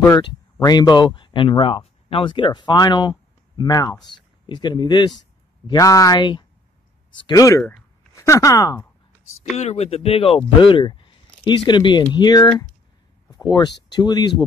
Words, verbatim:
Bert, Rainbow, and Ralph. Now let's get our final mouse. He's going to be this guy, Scooter. Scooter with the big old booter. He's going to be in here. Of course, two of these will